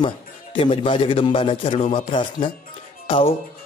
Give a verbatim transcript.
તેમજ મા જગદંબાના ચરણોમાં પ્રાર્થના. આવો